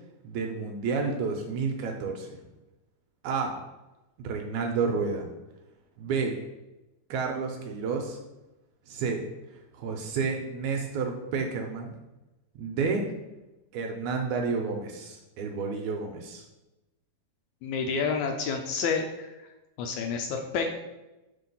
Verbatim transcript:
del Mundial dos mil catorce? A. Reinaldo Rueda. B. Carlos Queiroz. C. José Néstor Pekerman. D. Hernán Darío Gómez, el Bolillo Gómez. Me iría con la opción C, José Néstor P.